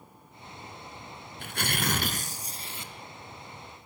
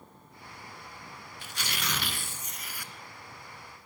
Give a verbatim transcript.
(no speech)